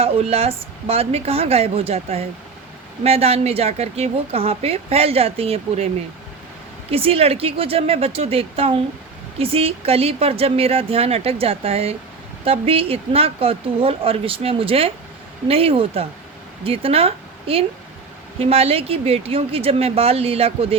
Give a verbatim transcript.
उल्लास बाद में कहाँ गायब हो जाता है, मैदान में जाकर के वो कहाँ पे फैल जाती हैं पूरे में। किसी लड़की को जब मैं बच्चों देखता हूँ, किसी कली पर जब मेरा ध्यान अटक जाता है, तब भी इतना कौतूहल और विस्मय मुझे नहीं होता जितना इन हिमालय की बेटियों की जब मैं बाल लीला को देख